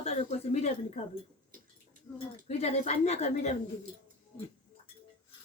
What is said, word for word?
করে কইছে মিঠা খাবি মিঠা নেই পানি না করে মিঠা দিবি